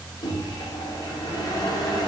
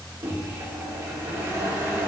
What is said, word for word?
(no speech)